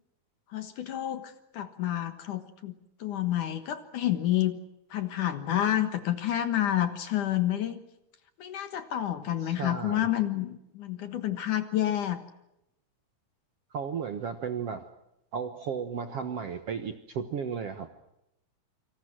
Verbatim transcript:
Hospital กลับมาครบทุกตัวไหมก็เห็นมีผ่านๆบ้างแต่ก็แค่มารับเชิญไม่ได้ไม่น่าจะต่อกันไหมใช่คะเพราะว่ามันมันก็ดูเป็นภาคแยกเขาเหมือนจะเป็นแบบเอาโครงมาทำใหม่ไปอีกชุดหนึ่งเลยอะครับ